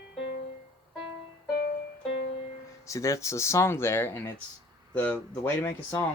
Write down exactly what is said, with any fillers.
See, that's a song there, and it's the the way to make a song